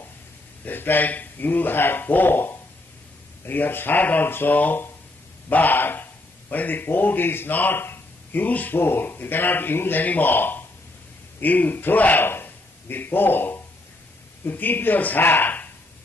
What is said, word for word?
Just like you have coat, you have shirt also, but when the coat is not useful, you cannot use anymore, you throw out the coat, you keep your shirt,